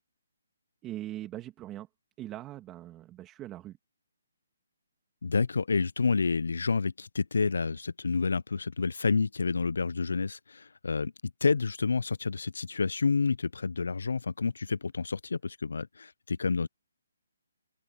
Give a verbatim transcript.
Et bah, j'ai plus rien et là, ben bah, je suis à la rue. D'accord et justement les les gens avec qui tu étais là, cette nouvelle un peu cette nouvelle famille qu'il y avait dans l'auberge de jeunesse, heu, ils t'aident justement à sortir de cette situation? Ils te prêtent de l'argent? Enfin, comment tu fais pour t'en sortir? Parce que, bah, tu es quand même dans